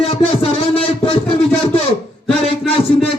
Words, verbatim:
आपल्या सर्वांना एक प्रश्न विचारतो, जर एकनाथ शिंदे